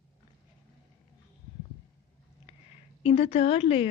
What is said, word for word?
In the third layer,